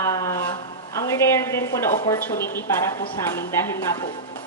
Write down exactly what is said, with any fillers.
Uh, ang rare din po na opportunity para po sa amin dahil nga po